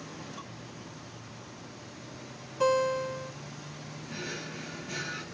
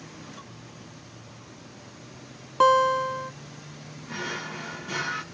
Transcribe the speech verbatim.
(no speech)